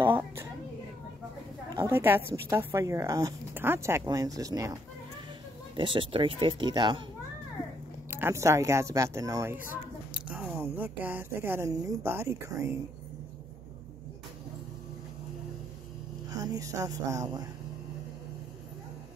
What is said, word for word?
thought. Oh, they got some stuff for your uh, contact lenses now. This is three fifty though. I'm sorry guys about the noise. Oh, look guys, they got a new body cream. Honey Sunflower.